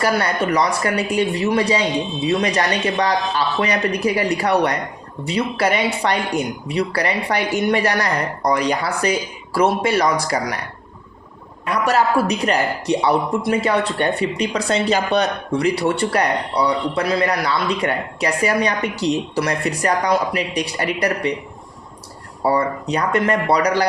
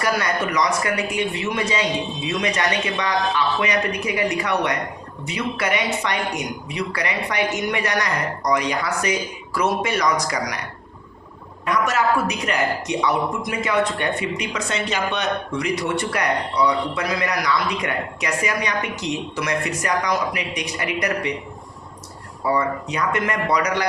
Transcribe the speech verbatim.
करना है तो लॉन्च करने के लिए व्यू में जाएंगे। व्यू में जाने के बाद आपको यहाँ पे दिखेगा लिखा हुआ है view current file in. View current file in में जाना है और यहाँ से क्रोम पे लॉन्च करना है। यहाँ पर आपको दिख रहा है कि आउटपुट में क्या हो चुका है, फिफ्टी परसेंट यहाँ पर विवृत हो चुका है और ऊपर में मेरा नाम दिख रहा है। कैसे हम यहाँ पे किए तो मैं फिर से आता हूँ अपने टेक्स्ट एडिटर पे और यहाँ पे मैं बॉर्डर लगा